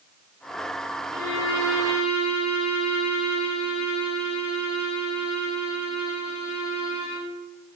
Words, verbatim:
(no speech)